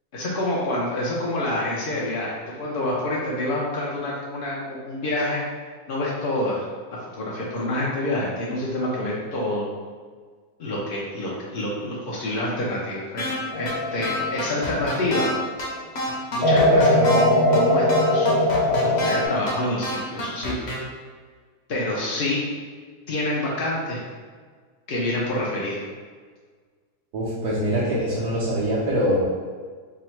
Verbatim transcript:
Eso es como cuando, eso es como la agencia de viajes. Tú cuando vas por internet y vas buscando una, una- un viaje, no ves todas las fotografías, pero una agente de viajes tiene un sistema que ve todo lo que, lo, lo- los posibles alternativas. Este, esa alternativa muchas veces no, no muestra su área de trabajo en, el sit- en su sitio, pero sí tienen vacantes que vienen por referido. Uf, pues mira que eso no lo sabía, pero